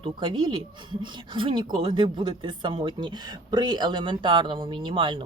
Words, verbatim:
у Кавілі ви ніколи не будете самотні при елементарному мінімальному